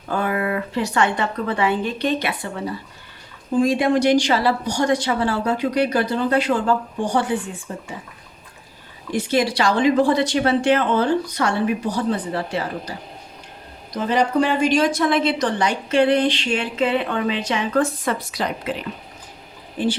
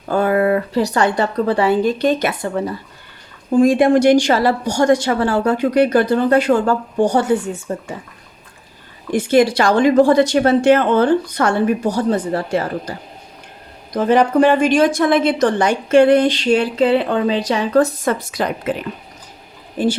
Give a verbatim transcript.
और फिर साजिद आपको बताएंगे कि कैसा बना। उम्मीद है मुझे इंशाल्लाह बहुत अच्छा बना होगा, क्योंकि गर्दनों का शोरबा बहुत लजीज बनता है। इसके चावल भी बहुत अच्छे बनते हैं और सालन भी बहुत मज़ेदार तैयार होता है। तो अगर आपको मेरा वीडियो अच्छा लगे तो लाइक करें, शेयर करें और मेरे चैनल को सब्सक्राइब करें।